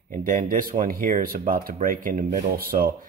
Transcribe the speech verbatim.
And then this one here is about to break in the middle, so